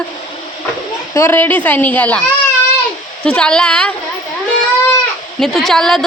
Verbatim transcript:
तो रेडीच आहे निघाला. तू चालला नी तू चालला